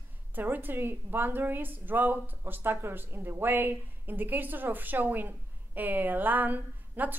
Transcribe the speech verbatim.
Territory boundaries, road, obstacles in the way, indicators of showing uh, land, natural